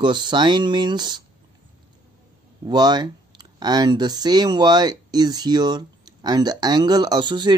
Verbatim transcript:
cosine means y, and the same y is here, and the angle associated